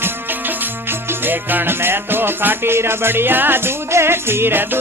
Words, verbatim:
देखण में तो खाटी रबड़िया दूधे खीर